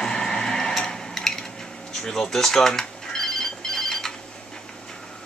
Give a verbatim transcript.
Let's reload this gun.